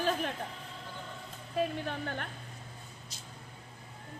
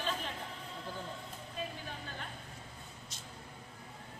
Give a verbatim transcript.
ఎనిమిది వందల